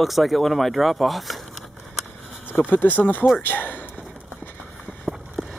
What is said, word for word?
Looks like at one of my drop-offs. Let's go put this on the porch.